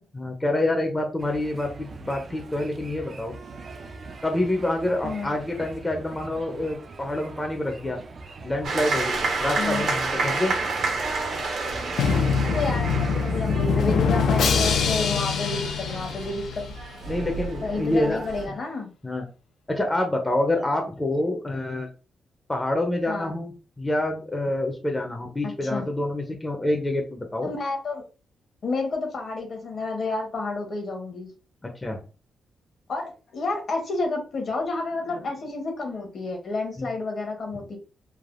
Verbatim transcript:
हाँ, कह रहा है यार एक बात तुम्हारी ये बात की बात ठीक तो है, लेकिन ये बताओ कभी भी अगर हम्म। आज के टाइम में क्या एकदम मानो अ, पहाड़ों में पानी बरस गया, लैंडस्लाइड हो गई, रास्ता बंद तो फंस गए। तो यार ऐसा तो हम कहीं भी नहीं जा पाएंगे, तो वहाँ पे भी दिक्कत, वहाँ पे भी दिक्कत, नहीं कहीं लेकिन तो ये है जाना ना। ही पड़ेगा ना। हाँ। अच्छा आप बताओ अगर आपको अ, पहाड़ों में जाना हाँ। हो या अ, उस पे जाना हो, बीच पे जाना अच्छा। हो, तो दोनों में से क्यों एक जगह पे तो बताओ। मैं तो, मेरे को तो पहाड़ी पसंद है, मैं तो यार पहाड़ों पे ही जाऊंगी। अच्छा। और यार ऐसी जगह पे जाओ जहाँ पे मतलब ऐसी चीजें कम होती है, लैंडस्लाइड वगैरह कम होती,